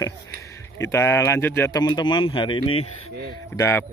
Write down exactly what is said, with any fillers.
Kita lanjut ya teman-teman. Hari ini udah